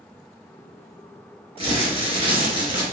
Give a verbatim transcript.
(no speech)